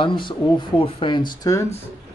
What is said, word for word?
Once all four fans turns,